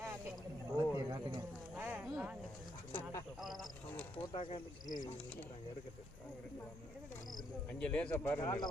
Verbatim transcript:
அங்கே லேசா பாருங்க.